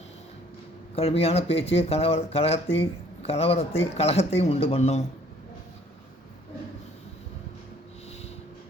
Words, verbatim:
கடுமையான பேச்சு கலவர கலகத்தை கலவரத்தை கலகத்தையும் உண்டு பண்ணும்.